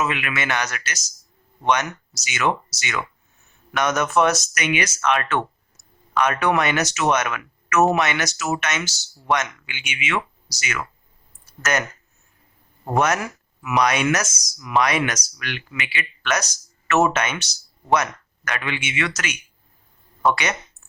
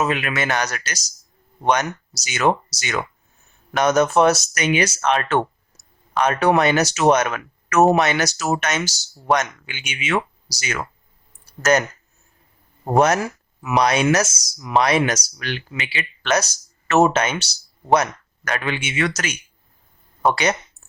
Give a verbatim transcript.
will remain as it is, one, zero, zero. Now the first thing is R two. R two minus two R one. two minus two times one will give you zero. Then one minus minus will make it plus two times one. That will give you three. Okay.